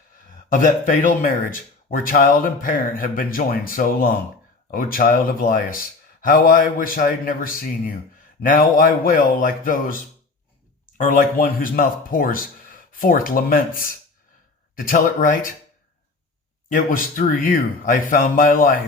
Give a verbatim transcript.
of that fatal marriage where child and parent have been joined so long. O child of Laius, how I wish I had never seen you. Now I wail like those, or like one whose mouth pours forth laments. To tell it right, it was through you I found my life.